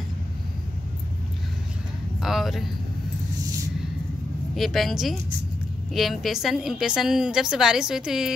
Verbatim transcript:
और ये पेन जी, ये इम्प्रेशन इम्प्रेशन जब से बारिश हुई थी